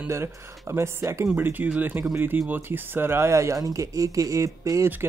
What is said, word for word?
अंदर हमें सेकंड बड़ी चीज़ देखने को मिली थी, वो थी सराया, यानी कि ए के ए पेज के